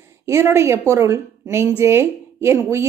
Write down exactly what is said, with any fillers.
இதனுடைய பொருள், நெஞ்சே, என் உயிர்